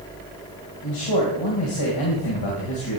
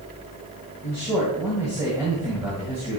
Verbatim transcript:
In short, when they say anything about the history